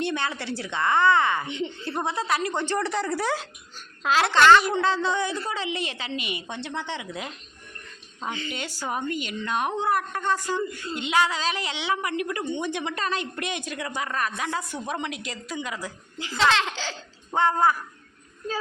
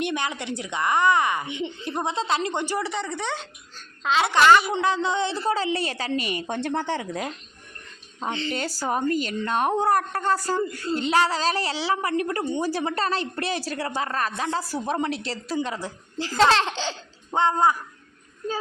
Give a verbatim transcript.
நீ மேலே தெரிஞ்சிருக்கா? இப்போ பார்த்தா தண்ணி கொஞ்சோடு தான் இருக்குது. காக்கு உண்டாந்த இது கூட இல்லையே, தண்ணி கொஞ்சமாக தான் இருக்குது. அட்டே சுவாமி, என்ன ஒரு அட்டகாசம்! இல்லாத வேலை எல்லாம் பண்ணிவிட்டு மூஞ்ச மட்டும் ஆனால் இப்படியே வச்சிருக்கிற பாடுறா. அதான்டா சுப்பிரமணி கெத்துங்கிறது. வா வா